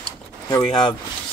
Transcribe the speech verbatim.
Here we have